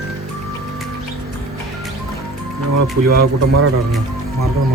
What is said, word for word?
പുലിവാകുട്ടന്മാരാണ് മാർഗം